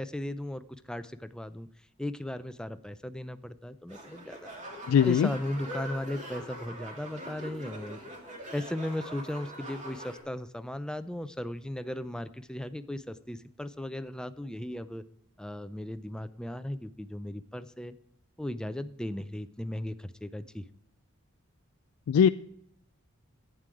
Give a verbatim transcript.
पैसे दे दूँ और कुछ कार्ड से कटवा दूँ। एक ही बार में सारा पैसा देना पड़ता है, तो मैं बहुत ज़्यादा जी, जी। परेशान हूँ, दुकान वाले पैसा बहुत ज़्यादा बता रहे हैं और ऐसे में मैं सोच रहा हूँ उसके लिए कोई सस्ता सा सामान ला दूँ और सरोजिनी नगर मार्केट से जाके कोई सस्ती सी पर्स वगैरह ला दूँ, यही अब अ, मेरे दिमाग में आ रहा है क्योंकि जो मेरी पर्स है, वो इजाज़त दे नहीं रही इतने महँगे खर्चे का। जी। जी।